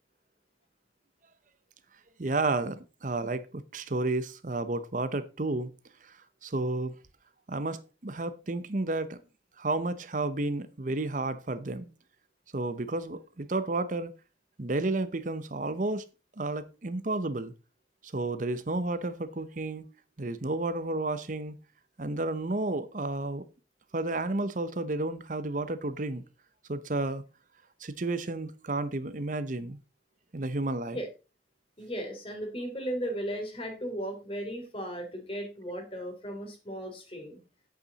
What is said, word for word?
Yeah, uh, like stories about water too. So I must have thinking that how much have been very hard for them. So because without water, daily life becomes almost uh, like impossible. So there is no water for cooking, there is no water for washing, and there are no uh, for the animals also. They don't have the water to drink. So it's a situation can't even imagine in the human life. Yeah. Yes, and the people in the village had to walk very far to get water from a small stream.